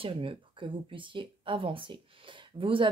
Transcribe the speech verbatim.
mieux pour que vous puissiez avancer. Vous avez